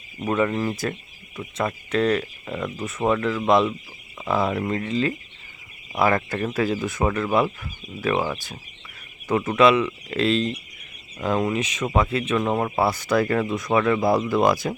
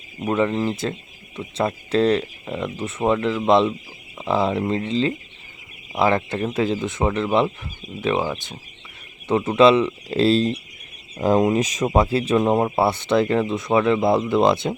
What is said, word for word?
বুড়ারির নিচে। তো চারটে দুশো ওয়াটের বাল্ব আর মিডলি আর একটা কিন্তু এই যে দুশো ওয়াটের বাল্ব দেওয়া আছে। তো টোটাল এই উনিশশো পাখির জন্য আমার পাঁচটা এখানে দুশো ওয়াটের বাল্ব দেওয়া আছে।